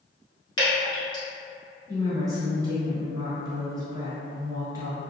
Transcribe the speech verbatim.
You remember someone taking a remarkable look at his brat and walked off.